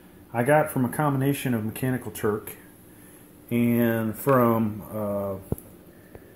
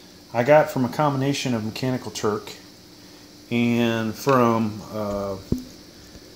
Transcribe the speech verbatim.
I got from a combination of Mechanical Turk and from uh,